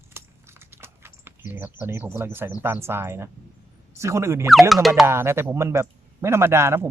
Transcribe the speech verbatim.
โอเคครับตอนนี้ผมกำลังจะใส่น้ำตาลทรายนะซึ่งคนอื่นเห็นเป็นเรื่องธรรมดานะแต่ผมมันแบบไม่ธรรมดานะผม